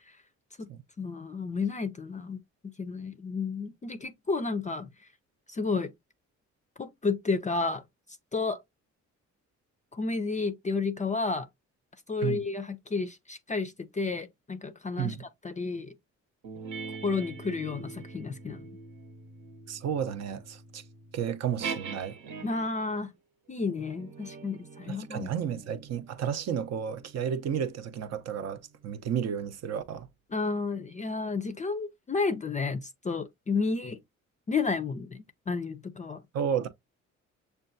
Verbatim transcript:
ちょっとな、見ないとな、いけない。うん、で、結構なんか、すごい、ポップっていうか、ちょっとコメディってよりかは、ストーうん。リーがはっきりし、しっかりしてて、なんか悲しかうん。ったり、心に来るような作品が好きなの。そうだね。そっち系かもしれない。まあ、いいね。確かに、それは。確かにアニメ最近新しいのこう気合い入れてみるって時なかったから、ちょっと見てみるようにするわ。ああ、いやー、時間ないとね、ちょっと見れないもんね。アニメとかは。そうだ